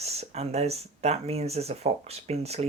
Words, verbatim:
and there's that means there's a fox been sleeping